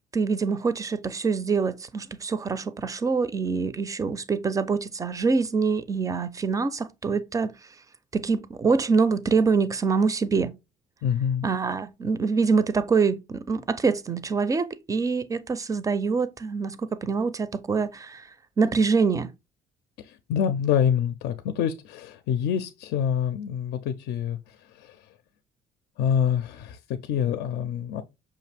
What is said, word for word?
Ты, видимо, хочешь это все сделать, ну, чтобы все хорошо прошло, и еще успеть позаботиться о жизни и о финансах, то это такие очень много требований к самому себе. Мгм. А, м, видимо, ты такой, ну, ответственный человек, и это создает, насколько я поняла, у тебя такое напряжение. Да, да, именно так. Ну, то есть есть, а, м, вот эти, а, такие, ам,